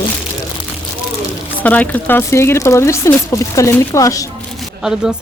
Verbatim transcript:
Saray Kırtasiye'ye gelip alabilirsiniz. Popit kalemlik var. Aradığınız